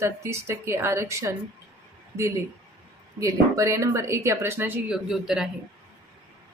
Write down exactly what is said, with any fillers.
तर तीस टक्के आरक्षण दिले गेले. पर्याय नंबर एक या प्रश्नाचे योग्य उत्तर आहे.